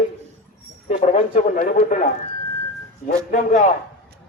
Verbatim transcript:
ప్రపంచము నడిబొడ్డున యజ్ఞంగా